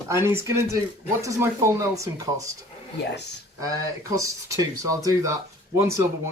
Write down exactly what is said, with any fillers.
And he's going to do... What does my full Nelson cost? Yes. Uh, it costs two, so I'll do that. One silver, one